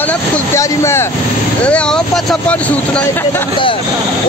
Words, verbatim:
full तयारी में अरे पाछा पट सूचना